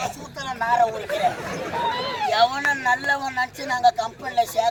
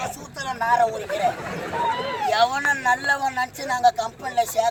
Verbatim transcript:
சூத்துல நார ஊறிக்கிறேன். எவனும் நல்லவன் நினைச்சு நாங்க கம்பெனில